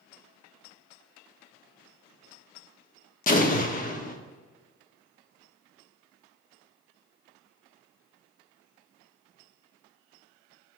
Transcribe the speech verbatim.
(no speech)